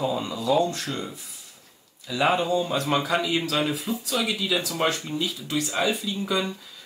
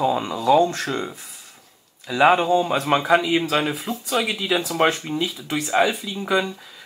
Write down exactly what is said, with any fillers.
Raumschiff. Laderaum, also man kann eben seine Flugzeuge, die dann zum Beispiel nicht durchs All fliegen können,